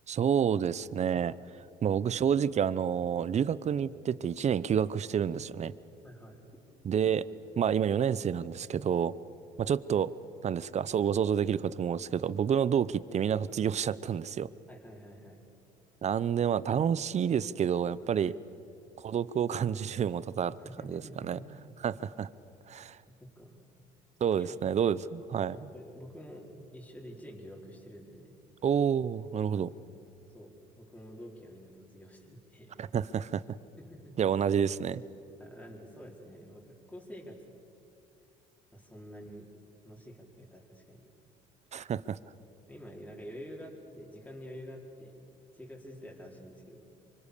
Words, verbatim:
そうですね。まあ、僕正直あの、留学に行ってていちねん休学してるんですよね。はいはい。で、まあ今よねん生なんですけど、まあちょっと、なんですか、そうご想像できるかと思うんですけど、僕の同期ってみんな卒業しちゃったんですよ。はいはいはいはい。なんでまあ楽しいですけど、やっぱり孤独を感じるよりも多々あるって感じですかね。そっか。そうですね。どうですか？はい。え、僕も一緒でいちねん休学してるんで、おー、なるほど。そう、僕も同期はみんな卒業していて。じゃあ同じですね。あ、なんでそうですね。まあ、学校生活はそんなに楽しいかって言われたら確かに。今、なんか余裕があって、時間に余裕があって、生活自体は楽しいんですけど、